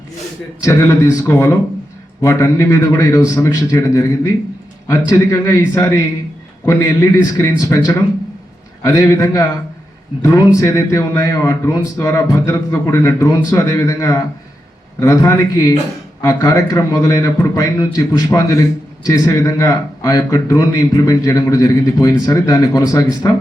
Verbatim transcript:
చర్యలు తీసుకోవాలో వాటన్ని మీద కూడా ఈరోజు సమీక్ష చేయడం జరిగింది. అత్యధికంగా ఈసారి కొన్ని ఎల్ఈడి స్క్రీన్స్ పెంచడం, అదేవిధంగా డ్రోన్స్ ఏదైతే ఉన్నాయో ఆ డ్రోన్స్ ద్వారా భద్రతతో కూడిన డ్రోన్స్, అదేవిధంగా రథానికి ఆ కార్యక్రమం మొదలైనప్పుడు పైనుంచి పుష్పాంజలి చేసే విధంగా ఆ యొక్క డ్రోన్ని ఇంప్లిమెంట్ చేయడం కూడా జరిగింది పోయినసారి. దాన్ని కొనసాగిస్తాం.